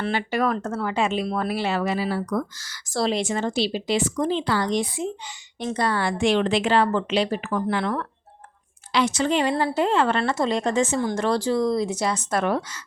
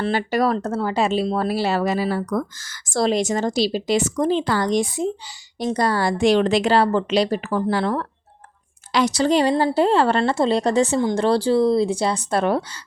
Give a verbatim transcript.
అన్నట్టుగా ఉంటుంది అనమాట ఎర్లీ మార్నింగ్ లేవగానే నాకు. సో లేచిన తర్వాత టీ పెట్టేసుకుని తాగేసి ఇంకా దేవుడి దగ్గర బొట్లే పెట్టుకుంటున్నాను. యాక్చువల్గా ఏమైందంటే ఎవరన్నా తొలి ఏకాదశి ముందు రోజు ఇది చేస్తారో